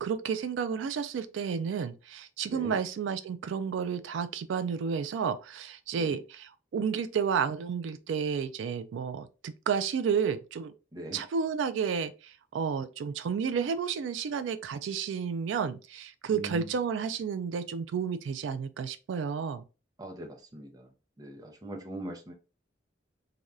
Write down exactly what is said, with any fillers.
그렇게 생각을 하셨을 때에는 지금 네. 말씀하신 그런 거를 다 기반으로 해서 이제 옮길 때와 안 옮길 때 이제 뭐 득과 실을 좀 네. 차분하게 어 좀 정리를 해 보시는 시간을 가지시면 그 음. 결정을 하시는 데 좀 도움이 되지 않을까 싶어요. 아 네 맞습니다. 네. 아 정말 좋은 말씀해